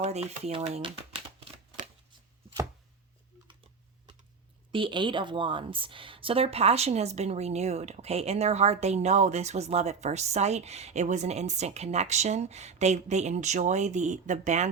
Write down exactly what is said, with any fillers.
are they feeling? The Eight of Wands. So their passion has been renewed, okay? In their heart, they know this was love at first sight. It was an instant connection. They they enjoy the, the banter